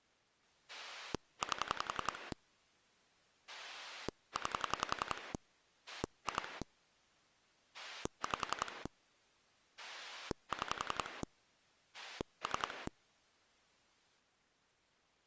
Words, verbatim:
(no speech)